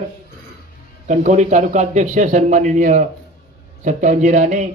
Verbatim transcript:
कणकवली तालुका अध्यक्ष सन्माननीय सत्याजी राणे